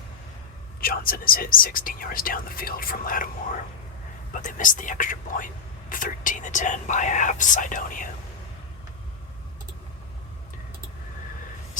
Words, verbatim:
Johnson is hit sixteen yards down the field from Lattimore, but they missed the extra point, thirteen to ten by half Cydonia.